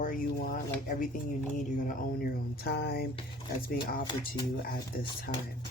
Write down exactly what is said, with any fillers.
you want, like everything you need. You're going to own your own time. That's being offered to you at this time.